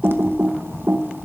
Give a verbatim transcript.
(no speech)